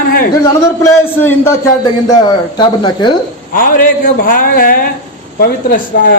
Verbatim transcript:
There is another place in the in the tabernacle. और एक भाग है पवित्र